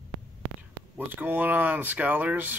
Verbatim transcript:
What's going on, scholars?